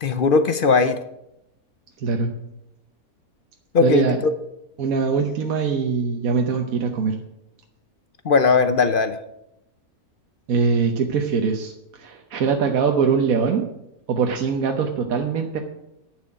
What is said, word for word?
Te juro que se va a ir. Claro. Ok, Dale te ya to- una última y ya me tengo que ir a comer. Bueno, a ver, dale, dale. Eh, ¿qué prefieres? ¿Ser atacado por un león o por cien gatos totalmente